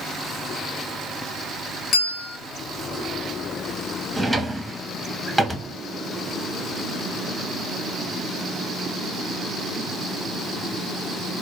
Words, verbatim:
(no speech)